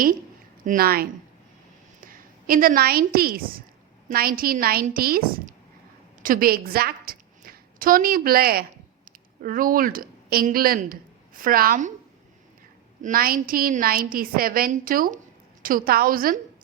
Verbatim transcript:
nine. In the nineties, nineteen nineties to be exact, Tony Blair ruled England from nineteen ninety-seven to two thousand